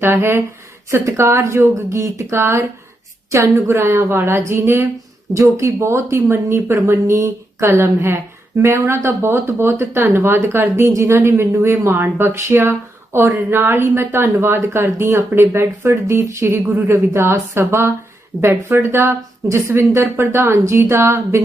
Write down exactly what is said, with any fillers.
ਕੀਤਾ ਹੈ। ਸਤਿਕਾਰਯੋਗ ਗੀਤਕਾਰ ਚੰਨ ਗੁਰਾਇਆ ਵਾਲਾ ਜੀ ਨੇ, ਜੋ ਕਿ ਬਹੁਤ ਹੀ ਮੰਨੀ ਪ੍ਰਮੰਨੀ ਕਲਮ ਹੈ। ਮੈਂ ਉਹਨਾਂ ਦਾ ਬਹੁਤ ਬਹੁਤ ਧੰਨਵਾਦ ਕਰਦੀ ਜਿਨ੍ਹਾਂ ਨੇ ਮੈਨੂੰ ਇਹ ਮਾਣ ਬਖਸ਼ਿਆ, ਔਰ ਨਾਲ ਹੀ ਮੈਂ ਧੰਨਵਾਦ ਕਰਦੀ ਆਪਣੇ ਬੈਡਫੋਰਡ ਦੀ ਸ੍ਰੀ ਗੁਰੂ ਰਵਿਦਾਸ ਸਭਾ ਬੈਡਫੋਰਡ ਦਾ, ਜਸਵਿੰਦਰ ਪ੍ਰਧਾਨ ਜੀ ਦਾ,